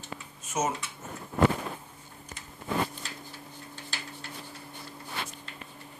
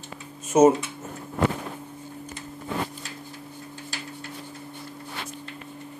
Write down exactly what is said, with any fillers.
सूड